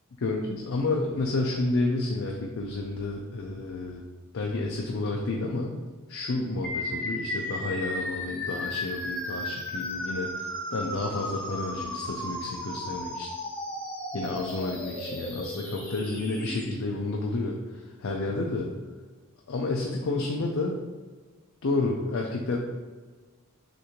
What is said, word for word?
görmeyeceğiz. Ama mesela şunu diyebilirsin gerçekten üzerinde eee, belki estetik olarak değil ama şu muhabbet oluyor. İşte daha iyi araba alayım, daha şey alayım, daha şık giyineyim. Yine ben daha fazla para harcayayım statümü yüksek göstermek için. Yine arzulayabilmek için yani. Aslında kapitalizm yine bir şekilde yolunu buluyor her yerde de. Ama estetik konusunda da doğru. Erkekler